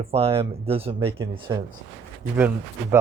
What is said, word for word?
If I am, it doesn't make any sense. Even about